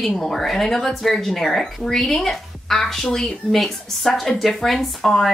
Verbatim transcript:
reading more. And I know that's very generic. Reading actually makes such a difference on